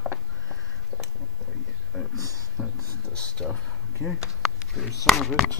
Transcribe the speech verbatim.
That's, that's the stuff. Okay, there's some of it.